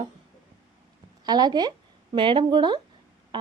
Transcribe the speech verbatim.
అలాగే మేడం కూడా